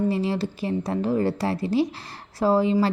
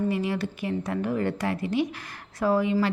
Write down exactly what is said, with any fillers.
ನೆನೆಯೋದಕ್ಕೆ ಅಂತಂದು ಇಡ್ತಾ ಇದ್ದೀನಿ. ಸೊ ಈ